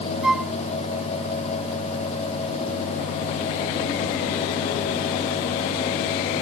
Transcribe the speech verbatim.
(no speech)